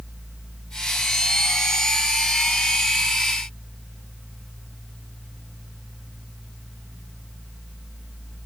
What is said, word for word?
(no speech)